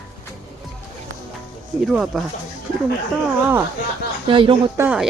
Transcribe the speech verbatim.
이리 와봐. 이런 거 따. 야, 이런 거 따. 야.